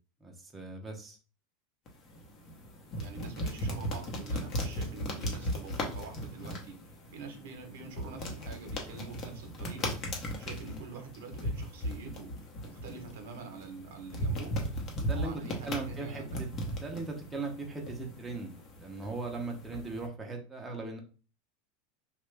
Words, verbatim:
بس بس يعني الناس بقت شبه بعض كلها، مش شايف ان في ناس شبه بعض واحده دلوقتي، في ناس بينشروا نفس الحاجه، بيتكلموا بنفس الطريقه، شايف ان كل واحد دلوقتي بقت شخصيته مختلفه تماما على على اللي جنبه. ده اللي انت بتتكلم فيه في حته ده اللي انت بتتكلم فيه في حته الترند، لان هو لما الترند بيروح في حته اغلب الناس